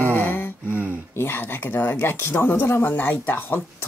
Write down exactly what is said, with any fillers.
ね。うん、いやだけどいや昨日のドラマ泣いた本当。